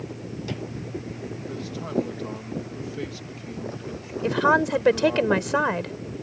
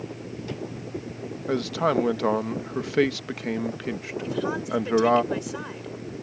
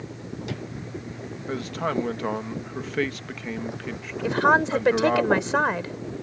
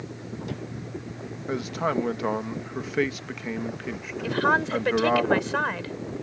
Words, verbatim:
As time went on, her face became pinched. If Hans had but taken my side...